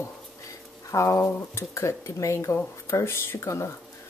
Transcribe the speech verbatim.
How to cut the mango. First, you're gonna